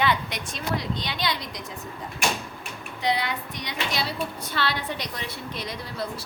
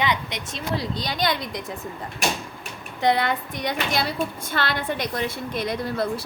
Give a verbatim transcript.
आत्याची मुलगी आणि अर्वितेच्या सुद्धा. तर आज तिच्यासाठी आम्ही खूप छान असं डेकोरेशन केलं आहे, तुम्ही बघू शकता.